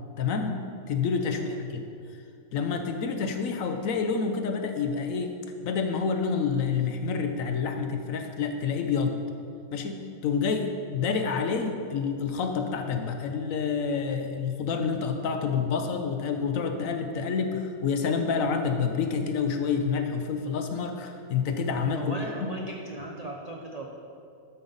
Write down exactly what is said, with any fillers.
تمام؟ تديله تشويحه كده. لما تديله تشويحه وتلاقي لونه كده بدا يبقى ايه، بدل ما هو اللون المحمر بتاع لحمه الفراخ لا تلاقيه ابيض ماشي، تقوم جاي دارق عليه الخلطه بتاعتك بقى، الخضار اللي انت قطعته بالبصل وتقعد تقلب تقلب. ويا سلام بقى لو عندك بابريكا كده وشويه ملح وفلفل اسمر، انت كده عملت. هو انا هو جبت من عند العطار كده